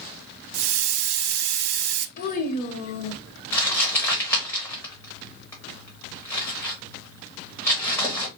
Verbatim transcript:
Uyuyor.